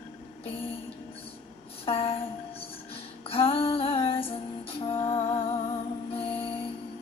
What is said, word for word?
Beats fast, colors and promise.